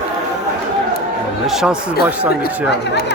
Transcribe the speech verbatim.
Ne şanssız başlangıç ya.